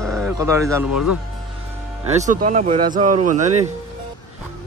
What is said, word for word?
कता जानुपर्छ यस्तो तना भइरहेछ अरू भन्दा नि